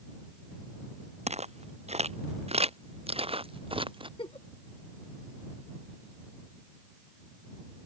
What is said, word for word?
(no speech)